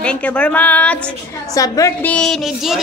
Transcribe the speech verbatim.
Thank you very much sa birthday ni Jenny.